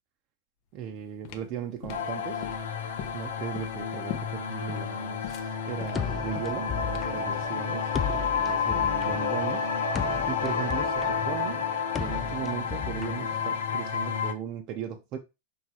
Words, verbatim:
eh, relativamente constantes, ¿no? Que es lo que provocó por fin las eras de hielo, las glaciares, las años. Y por ejemplo se supone que en este momento podríamos estar cruzando por un periodo